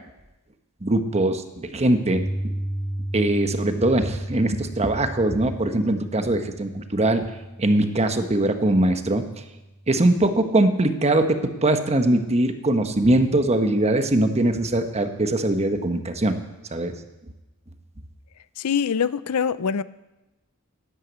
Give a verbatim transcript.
grupos de gente, eh, sobre todo en, en, estos trabajos, ¿no? Por ejemplo, en tu caso de gestión cultural, en mi caso, te digo, era como maestro, es un poco complicado que tú puedas transmitir conocimientos o habilidades si no tienes esa, esas habilidades de comunicación, ¿sabes? Sí, y luego creo, bueno,